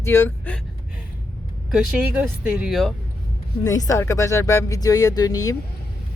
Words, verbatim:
diyor. Köşeyi gösteriyor. Neyse arkadaşlar ben videoya döneyim.